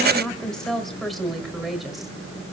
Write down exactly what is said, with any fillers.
who are not themselves personally courageous.